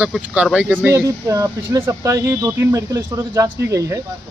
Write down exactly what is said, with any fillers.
कुछ कार्रवाई करनी है। पिछले सप्ताह ही दो तीन मेडिकल स्टोरों की जांच की गई है।